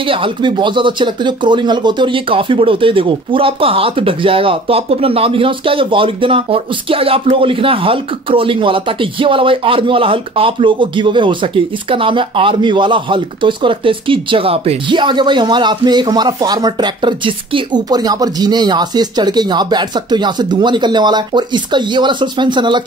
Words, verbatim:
Hulk भी बहुत ज्यादा अच्छे लगते हैं, जो क्रोलिंग हल्क होते हैं, और ये काफी बड़े होते हैं। देखो पूरा आपका हाथ ढक जाएगा। तो आपको अपना नाम लिखना, उसके आगे वाव लिख देना, और उसके आगे आप लोगों को लिखना है हल्क क्रोलिंग वाला, ताकि ये वाला भाई आर्मी वाला हल्क आप लोगों को गिव अवे हो सके। इसका नाम है आर्मी वाला हल्क, तो इसको रखते हैं इसकी जगह पे। ये आगे भाई हमारे हाथ में एक हमारा फार्मर ट्रैक्टर, जिसके ऊपर यहाँ पर जीने यहाँ से चढ़ के यहाँ बैठ सकते हो, यहाँ से धुआं निकलने वाला है, और इसका ये वाला सस्पेंशन अलग